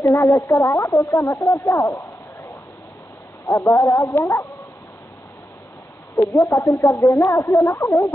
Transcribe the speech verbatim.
इतना लश्कर आया तो उसका मतलब क्या हो? अब बाहर आ गया ना तो जो कत्ल कर देना असली ना नहीं